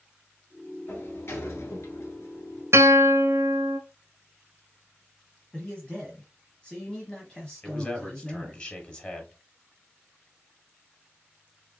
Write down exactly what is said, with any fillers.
But he is dead, so you need not cast stones. It was Everett's turn to shake his head.